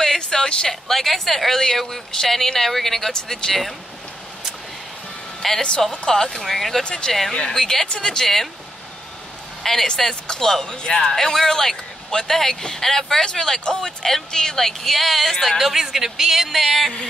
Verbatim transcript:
Anyway, so like I said earlier, we, Shani and I were gonna go to the gym, and it's twelve o'clock, and we we're gonna go to the gym. Yeah. We get to the gym, and it says closed. Yeah. And we were like, what the heck? And at first we were like, oh, it's empty. Like, yes, yeah. like nobody's gonna be in there.